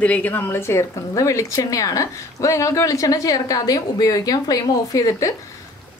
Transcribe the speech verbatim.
ഇതിലേക്ക് നമ്മൾ ചേർക്കുന്നത് വെളിച്ചെണ്ണയാണ്. അപ്പോൾ നിങ്ങൾക്ക് വെളിച്ചെണ്ണ ചേർക്കാതെയും ഉപയോഗിക്കാം. ഫ്ലെയിം ഓഫ് ചെയ്തിട്ട്